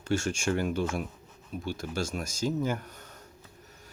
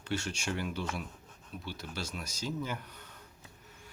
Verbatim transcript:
Пишуть, що він должен бути без насіння.